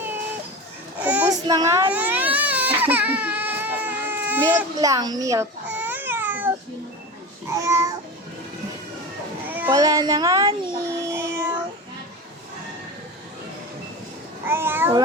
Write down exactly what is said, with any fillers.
Ubus na nga ni. Milk lang, milk. Wala na nga ni.